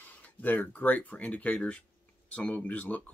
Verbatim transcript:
They're great for indicators. Some of them just look